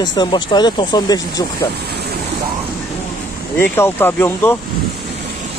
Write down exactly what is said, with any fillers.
Başlayınca doksan beşinci yıl kadar. iki altı объемda